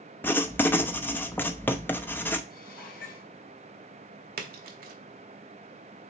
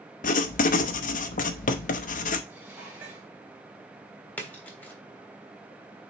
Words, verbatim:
(no speech)